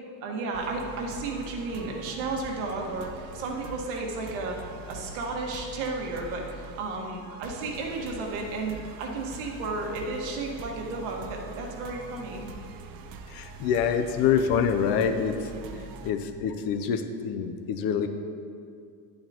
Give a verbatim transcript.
Uh, yeah, I, I see what you mean. Schnauzer dog, or some people say it's like a, a Scottish Terrier, but um, I see images of it and I can see where it is shaped like a dog. That, that's very funny. Yeah, it's very funny, right? It's it's it's interesting. It's really